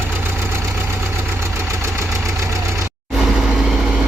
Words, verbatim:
(no speech)